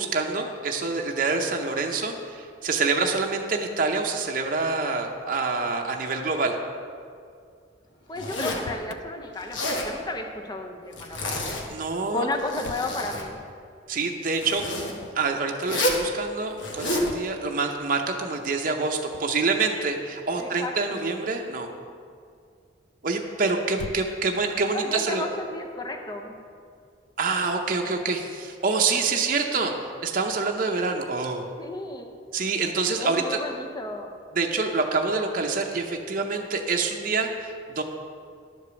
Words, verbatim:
buscando, eso del Día de San Lorenzo, ¿se celebra solamente en Italia o se celebra a, a nivel global? Pues yo creo que en realidad solo en Italia, porque yo nunca había escuchado el tema, ¿no? No. Fue una cosa nueva para mí. Sí, de hecho, ahorita lo estoy buscando, el día, lo marca como el diez de agosto, posiblemente, o oh, treinta de noviembre, no. Oye, pero qué, qué, qué, buen, qué bonita se lo... Correcto. Ah, ok, ok, ok. Oh, sí, sí es cierto, estamos hablando de verano. Oh. Sí. Sí, entonces ahorita, de hecho, lo acabo de localizar y efectivamente es un día do,